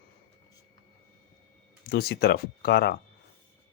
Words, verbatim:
दूसरी तरफ कारा